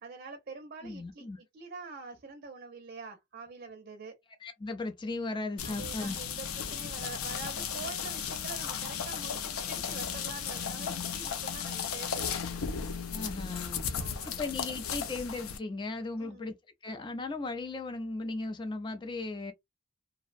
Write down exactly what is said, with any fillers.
அதனால பெரும்பாலும் இட்லி. இட்லி தான் சிறந்த உணவு இல்லையா? ஆவியில வெந்தது. வேற எந்த பிரச்சனையும் வராது சாப்ட்டா. எந்த பிரச்சனையும் வராது. அதாவது போடுற விஷயங்கள நம்ம கரெக்ட்டா முடிச்சு பிரிச்சு வச்சுரலான்றதுனால இட்லி மட்டும் தான் நாங்க தேர்ந்தெடுப்போம். ஆஹா. ஆமா. இப்ப நீங்க இட்லி தேர்ந்தெடுத்துட்டீங்க. அது ம். உங்களுக்கு பிடிச்சிருக்கு. ஆனாலும் வழியில உனங் நீங்க சொன்ன மாதிரி